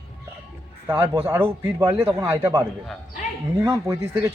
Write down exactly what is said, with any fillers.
তার বছর আরও ফিট বাড়লে তখন আয়টা বাড়বে। মিনিমাম পঁয়ত্রিশ থেকে